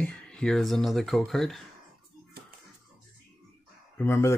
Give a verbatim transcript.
Here's another code card. Remember the